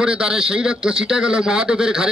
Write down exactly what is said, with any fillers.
করে দাঁড়ে সেই রক্ত ছিটা গেল মহাদেবের ঘাড়ে।